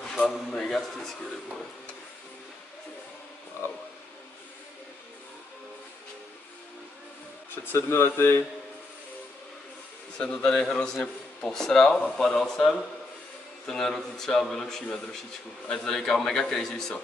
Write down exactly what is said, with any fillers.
Megastisk är det på. Wow. Před sedmi lety jsem to tady hrozně posral a padal jsem. Tenhle rok to třeba vylepšíme trošičku. A je to tady mega crazy, co?